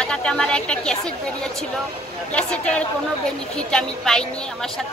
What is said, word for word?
টাকাতে আমার একটা ক্যাসেট বেরিয়েছিল, ক্যাসেটের কোনো বেনিফিট আমি পাইনি। আমার সাথে